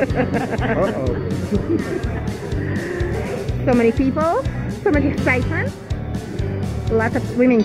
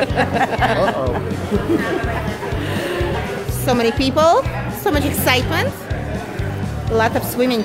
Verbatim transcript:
Uh-oh. So many people, so much excitement. A lot of swimming